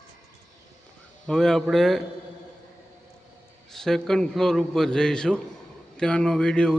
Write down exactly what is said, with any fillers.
હવે આપણે second floor ઉપર જઈશું, ત્યાંનો વિડીયો